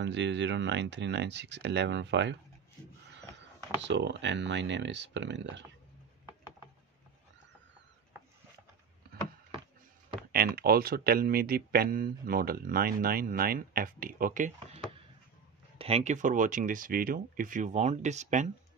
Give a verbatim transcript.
zero zero nine three nine six one one five. So, and my name is Parminder. And also tell me the pen model nine nine nine F D. Okay, thank you for watching this video. If you want this pen,